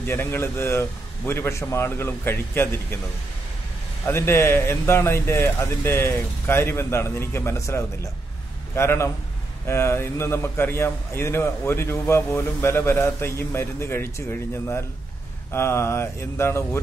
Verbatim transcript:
ജനങ്ങളിത് ഭൂരിപക്ഷം ആളുകളും കഴിക്കാതിരിക്കുന്നത്? അതിന്റെ എന്താണ് അതിന്റെ അതിന്റെ കാര്യം എന്താണെന്ന് എനിക്ക് മനസ്സിലാകുന്നില്ല. കാരണം ഇന്ന് നമുക്കറിയാം, ഇതിന് ഒരു രൂപ പോലും വില വരാത്ത ഈ മരുന്ന് കഴിച്ചു കഴിഞ്ഞാൽ എന്താണ്